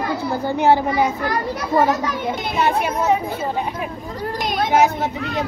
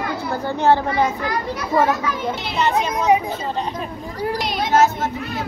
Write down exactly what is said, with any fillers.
कुछ मजा नहीं आ रहा, मैंने ऐसे फोन रख दिया। बहुत खुश हो रहा है।